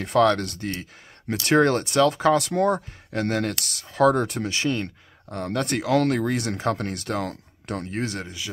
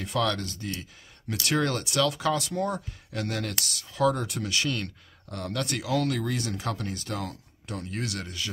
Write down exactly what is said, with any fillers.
five is the material itself costs more, and then it's harder to machine. Um, that's the only reason companies don't don't use it, is just